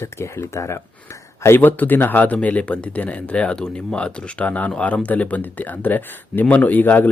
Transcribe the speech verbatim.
ಅದಕ್ಕೆ ಹೇಳಿದ್ದಾರೆ. ಐವತ್ತು ದಿನ ಆದ ಮೇಲೆ ಬಂದಿದ್ದೇನೆ ಅಂದರೆ ಅದು ನಿಮ್ಮ ಅದೃಷ್ಟ. ನಾನು ಆರಂಭದಲ್ಲೇ ಬಂದಿದ್ದೆ ಅಂದರೆ ನಿಮ್ಮನ್ನು ಈಗಾಗಲೇ